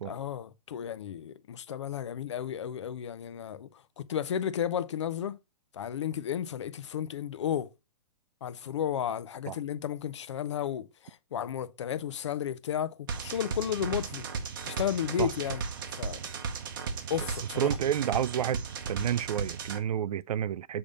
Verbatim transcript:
اه تو يعني مستقبلها جميل قوي قوي قوي. يعني انا كنت بفر كده بلقي نظره على لينكد ان، فلقيت الفرونت اند اوه على الفروع وعلى الحاجات صح. اللي انت ممكن تشتغلها و... وعلى المرتبات والسالري بتاعك، والشغل كله ريموتلي تشتغل من البيت صح. يعني. ف اوف الفرونت بصراحه. اند عاوز واحد فنان شويه، منه بيهتم بالحته